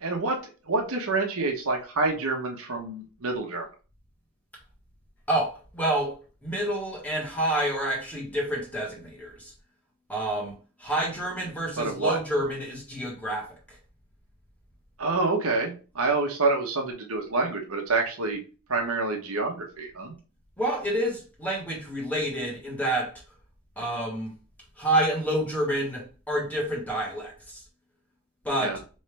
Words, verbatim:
And what what differentiates like High German from Middle German? Oh, well, middle and high are actually different designators. Um, High German versus Low German is geographic. Oh, okay. I always thought it was something to do with language, but it's actually primarily geography, huh? Well, it is language related in that um, High and Low German are different dialects. But